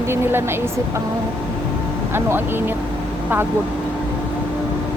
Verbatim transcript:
Hindi nila naisip ang ano ang init, pagod.